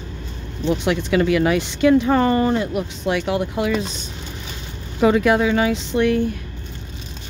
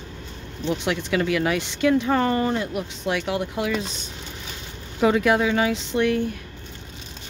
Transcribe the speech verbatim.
Looks like it's going to be a nice skin tone. It looks like all the colors go together nicely.